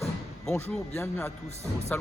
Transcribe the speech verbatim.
Bonjour, bienvenue à tous au salon